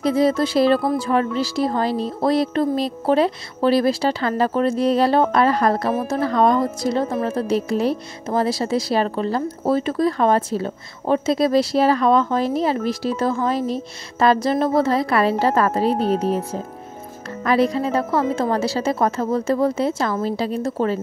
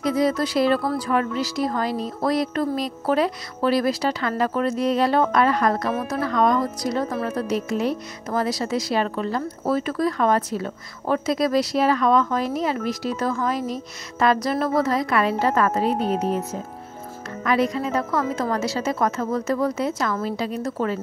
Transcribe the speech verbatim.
যেহেতু সেই রকম ঝড় বৃষ্টি হয়নি, ওই একটু মেঘ করে পরিবেশটা ঠান্ডা করে দিয়ে গেল আর হালকা মতন হাওয়া হচ্ছিল। তোমরা তো দেখলেই, তোমাদের সাথে শেয়ার করলাম, ওইটুকুই হাওয়া ছিল, ওর থেকে বেশি আর হাওয়া হয়নি আর বৃষ্টি তো হয়নি, তার জন্য বোধহয় কারেন্টটা তাড়াতাড়ি দিয়ে দিয়েছে। আর এখানে দেখো আমি তোমাদের সাথে কথা বলতে বলতে চাউমিনটা কিন্তু করে